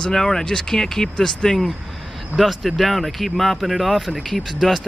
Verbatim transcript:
an hour, and I just can't keep this thing dusted down. I keep mopping it off and it keeps dusting.